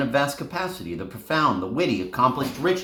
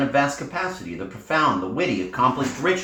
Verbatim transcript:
vast capacity, the profound, the witty, accomplished, rich,